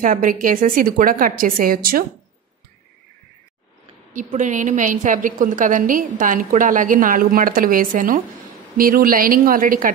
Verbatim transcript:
Fabric వేసేసి ఇది కూడా కట్ చేసేయచ్చు. ఇప్పుడు నేను మెయిన్ ఫ్యాబ్రిక్ ఉంది కదండి, దానికి కూడా అలాగే నాలుగు మడతలు వేసాను. మీరు లైనింగ్ ఆల్రెడీ కట్